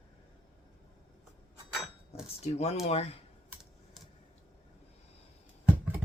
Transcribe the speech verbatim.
Let's do one more.